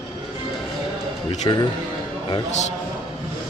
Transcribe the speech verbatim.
Retrigger, X.